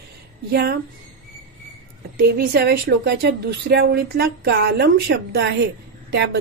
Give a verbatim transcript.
या तेविसाव्या श्लोकाच्या दुसऱ्या ओळीतला कालम शब्द आहे त्याबद्दल